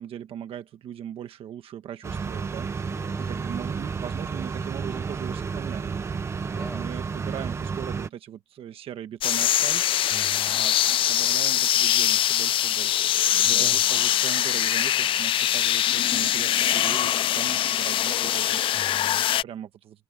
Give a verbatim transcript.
деле помогает тут людям больше, лучше прочувствовать, да? И как бы, мы, возможно, мы таким образом тоже его сохраняем. Да, мы убираем вот из города вот эти вот э, серые бетонные асфальт, а добавляем вот эту вот зелень все больше и больше. Вот это вот в своем городе заметил, что у нас оказывается очень интересно появилось, потому что дорогие города. Прямо вот, вот